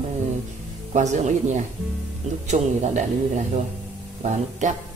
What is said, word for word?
qua giữa mới như này, nút chung thì ta để như thế này thôi, và nút kép